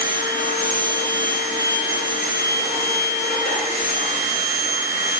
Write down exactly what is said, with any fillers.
(no speech)